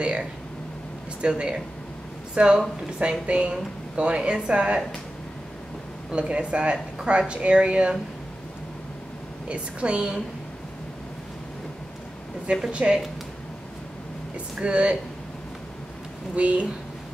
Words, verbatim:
there. It's still there. So do the same thing. Go on the inside. Looking inside the crotch area. It's clean. The zipper check. It's good. We